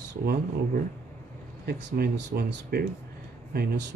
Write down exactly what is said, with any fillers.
one over x minus one squared minus